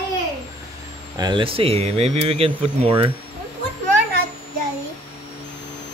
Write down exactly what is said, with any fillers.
Uh, let's see. Maybe we can put more. Put more, not Daddy.